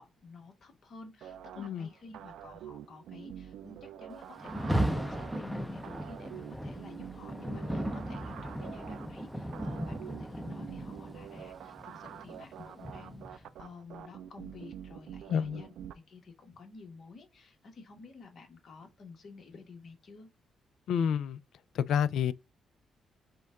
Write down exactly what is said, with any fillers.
nó thấp hơn. Tức là ngay khi mà có họ có cái chắc chắn là có thể là mình sẽ tìm được cái hướng khi để mà có thể là giúp họ, nhưng mà có thể là trong cái giai đoạn này, ờ, bạn có thể là nói với họ là "À, thực sự thì bạn cũng đang, ờm, đó, công việc rồi lại, à, gia đình này kia thì cũng có nhiều mối." Đó, thì không biết là bạn có từng suy nghĩ về điều này chưa? Ừm, thực ra thì